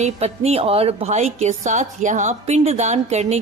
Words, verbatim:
पत्नी और भाई के साथ यहाँ पिंडदान करने